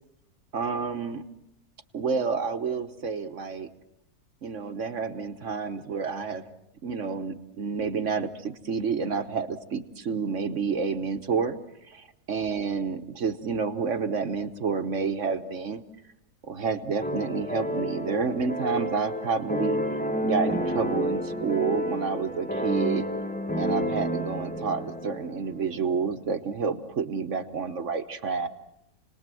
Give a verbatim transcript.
Um, well, I will say, like, you know, there have been times where I have, you know, n- maybe not have succeeded and I've had to speak to maybe a mentor and just, you know, whoever that mentor may have been or has definitely helped me. There have been times I've probably gotten in trouble in school when I was a kid and I've had to go and talk to certain individuals that can help put me back on the right track.